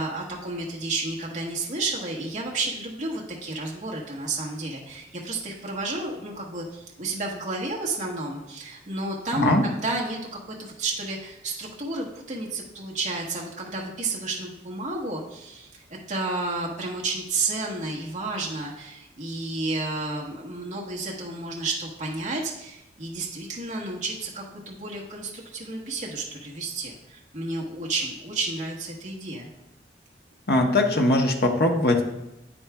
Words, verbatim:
о таком методе еще никогда не слышала, и я вообще люблю вот такие разборы-то на самом деле. Я просто их провожу, ну, как бы у себя в голове в основном, но там, ага. когда нету какой-то, вот, что ли, структуры, путаницы получается, а вот когда выписываешь на бумагу, это прям очень ценно и важно, и много из этого можно что понять, и действительно научиться какую-то более конструктивную беседу, что ли, вести. Мне очень, очень нравится эта идея. А также можешь попробовать